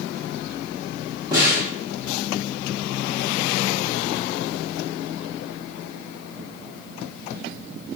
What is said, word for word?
(no speech)